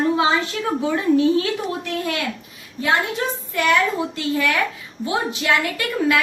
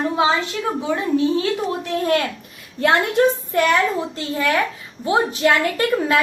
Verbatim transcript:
आनुवांशिक गुण निहित होते हैं, यानी जो सेल होती है वो जेनेटिक